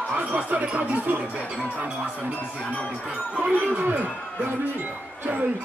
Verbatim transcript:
David, Jerry,